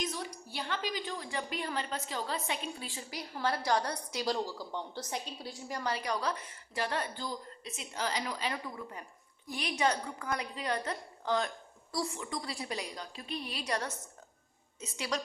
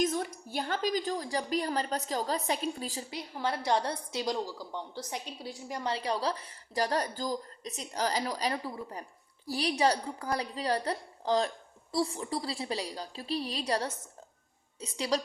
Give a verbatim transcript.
और यहाँ पे भी जो जब भी हमारे पास क्या होगा, सेकंड पोजीशन पे हमारा ज़्यादा स्टेबल होगा कंपाउंड, तो सेकंड पोजीशन पे हमारा क्या होगा, ज़्यादा जो जैसे एनो एनो टू ग्रुप है, ये ग्रुप कहाँ लगेगा ज़्यादातर, टू टू पोजीशन पे लगेगा, क्योंकि ये ज़्यादा स्टेबल